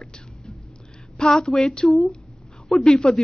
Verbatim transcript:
Pathway two would be for the